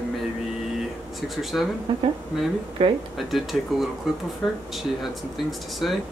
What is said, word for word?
maybe six or seven. Okay. Maybe. Great. I did take a little clip of her. She had some things to say.